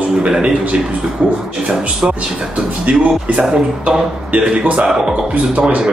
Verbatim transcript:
une nouvelle année, donc j'ai plus de cours, je vais faire du sport, je vais faire d'autres vidéos et ça prend du temps et avec les cours ça va prendre encore plus de temps et j'aimerais